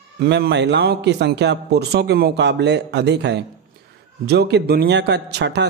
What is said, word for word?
में महिलाओं की संख्या पुरुषों के मुकाबले अधिक है, जो कि दुनिया का छठा